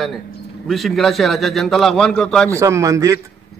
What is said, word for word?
मी शिंदखेडा शहराच्या जनतेला आव्हान करतो आम्ही संबंधित